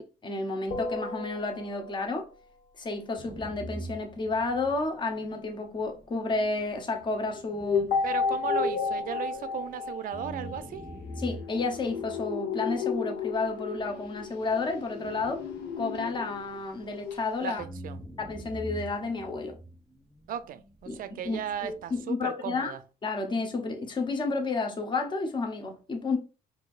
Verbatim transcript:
en el momento que más o menos lo ha tenido claro, se hizo su plan de pensiones privado, al mismo tiempo cu cubre, o sea, cobra su... ¿Pero cómo lo hizo? ¿Ella lo hizo con una aseguradora, algo así? Sí, ella se hizo su plan de seguros privado por un lado con una aseguradora y por otro lado cobra la, del Estado la, la, pensión. la pensión de viudedad de mi abuelo. Ok, o sea que ella está súper cómoda. Claro, tiene su, su piso en propiedad, sus gatos y sus amigos y punto.